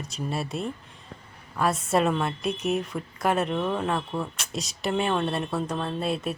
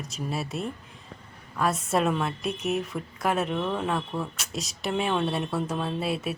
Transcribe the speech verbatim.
చిన్నది. అస్సలు మట్టికి ఫుడ్ కలరు నాకు ఇష్టమే ఉండదని, కొంతమంది అయితే